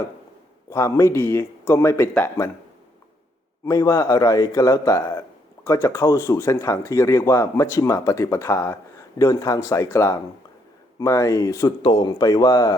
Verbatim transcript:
ความไม่ดีก็ไม่ไปแตะมันไม่ว่าอะไรก็แล้วแต่ก็จะเข้าสู่เส้นทางที่เรียกว่ามัชฌิมาปฏิปทาเดินทางสายกลางไม่สุดโต่งไปว่า